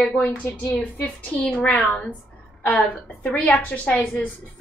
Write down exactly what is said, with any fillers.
We're going to do fifteen rounds of three exercises,